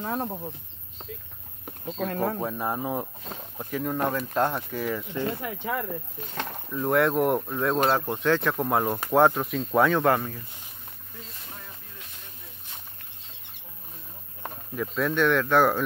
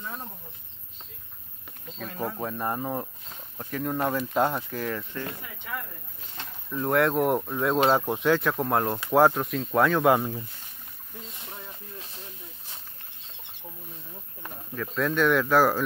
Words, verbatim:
Enano, por favor. Sí. El coco enano tiene una ventaja que se, echar, este. luego, luego la cosecha como a los cuatro o cinco años va, Miguel. Sí, por ahí así depende, como le gusta la... Depende, ¿verdad?